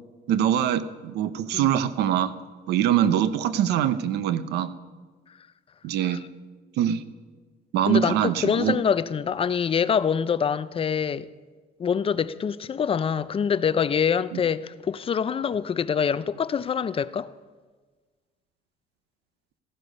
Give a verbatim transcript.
근데 너가 뭐 복수를 하거나 뭐 이러면 너도 똑같은 사람이 되는 거니까 이제 좀 근데 마음을 난 또 그런 가라앉히고. 생각이 든다. 아니, 얘가 먼저 나한테, 먼저 내 뒤통수 친 거잖아. 근데 내가 얘한테 복수를 한다고 그게 내가 얘랑 똑같은 사람이 될까?